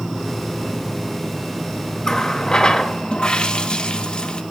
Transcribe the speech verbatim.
(no speech)